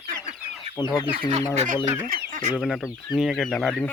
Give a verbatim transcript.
পোন্ধৰ বিছ মিনিটমান ৰ'ব লাগিব। ৰৈ পিনে ধুনীয়াকৈ দানা দিম।